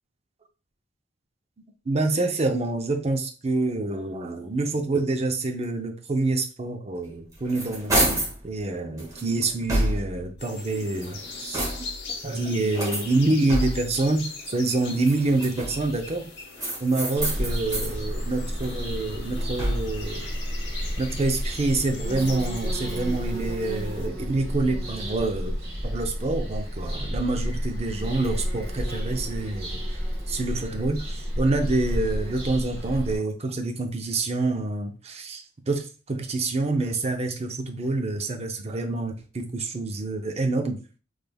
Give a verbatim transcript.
Ben, sincèrement, je pense que euh, le football, déjà, c'est le, le premier sport euh, connu dans le monde et euh, qui est suivi euh, par des, des, euh, des milliers de personnes, faisant des millions de personnes, d'accord? Au Maroc, euh, notre, euh, notre, notre esprit, c'est vraiment, c'est vraiment, il est, euh, il est collé par, euh, par le sport. Donc, euh, la majorité des gens, leur sport préféré, c'est, c'est le football. On a des, euh, de temps en temps des, comme ça, des compétitions, euh, d'autres compétitions, mais ça reste le football, euh, ça reste vraiment quelque chose d'énorme.